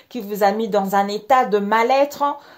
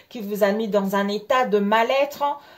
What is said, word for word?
qui vous a mis dans un état de mal-être,